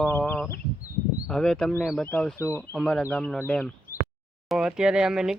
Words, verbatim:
હવે તમને બતાવશું અમારા ગામનો ડેમ. તો અત્યારે અમે